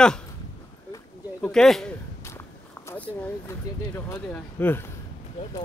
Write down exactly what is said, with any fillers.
Ok. Ừ.